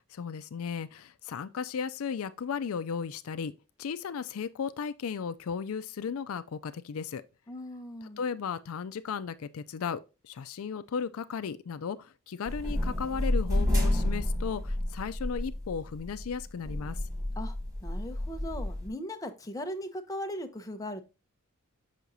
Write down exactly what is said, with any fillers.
そうですね。参加しやすい役割を用意したり、小さな成功体験を共有するのが効果的です。うーん。例えば短時間だけ手伝う、写真を撮る係など気軽に関われる方法を示すと最初の一歩を踏み出しやすくなります。あ、なるほど。みんなが気軽に関われる工夫がある